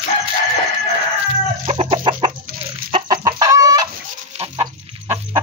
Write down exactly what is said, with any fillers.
(no speech)